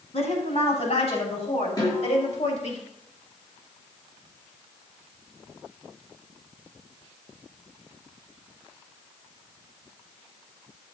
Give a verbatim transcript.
Let him the mouth imagine of the horn, that in the point be